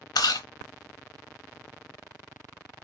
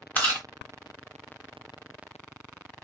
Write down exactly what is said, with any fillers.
(no speech)